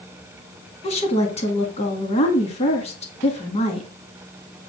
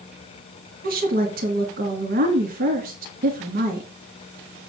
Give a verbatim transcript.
I should like to look all around me first, if I might."